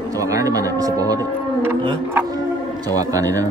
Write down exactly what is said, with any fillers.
Cawakannya di mana? Di sepoho tuh. Hah? Cawakan ini.